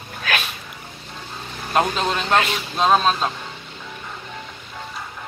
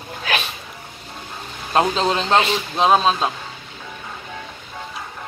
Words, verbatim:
Tahu-tahu goreng bagus, garam mantap.